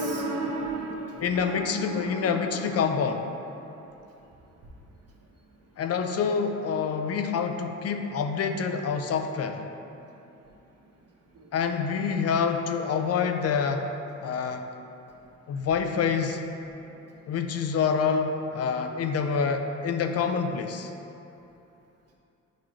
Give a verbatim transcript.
in a mixed in a mixed compound. And also uh, we have to keep updated our software, and we have to avoid the uh, wi-fi's which is are all uh, in the uh, in the common place.